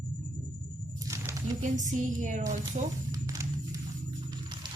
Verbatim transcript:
You can see here also